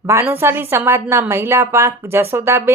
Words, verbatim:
ભાનુશાલી સમાજના મહિલા પાંખ જશોદાબેન